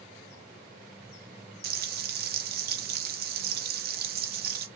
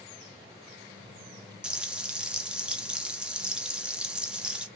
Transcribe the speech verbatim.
(no speech)